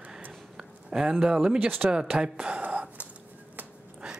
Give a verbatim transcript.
And uh, let me just uh, type